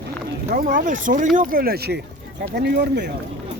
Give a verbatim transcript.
Tamam abi sorun yok öyle şey. Kafanı yorma ya.